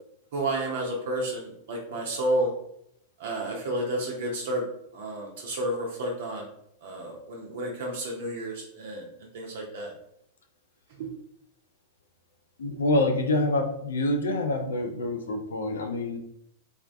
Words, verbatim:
who I am as a person, like my soul. Uh, I feel like that's a good start um, to sort of reflect on uh, when when it comes to New Year's and, and things like that. Well, you do have a you do have a very very fair point. I mean,